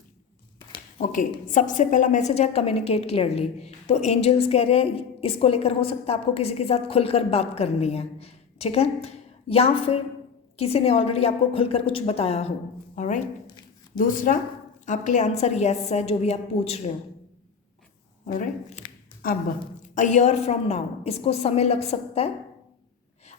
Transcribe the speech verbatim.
Okay okay, सबसे पहला message है कम्युनिकेट क्लियरली। तो एंजल्स कह रहे हैं इसको लेकर हो सकता है आपको किसी के साथ खुलकर बात करनी है, ठीक है, या फिर किसी ने ऑलरेडी आपको खुलकर कुछ बताया हो। ऑलराइट, दूसरा आपके लिए आंसर यस है जो भी आप पूछ रहे हो। ऑलराइट, अब अ ईयर फ्रॉम नाउ, इसको समय लग सकता है।